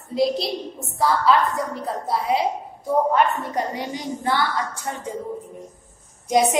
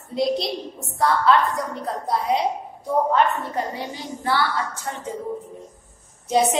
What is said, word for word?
लेकिन उसका अर्थ जब निकलता है तो अर्थ निकलने में ना अक्षर जरूर जुड़े। जैसे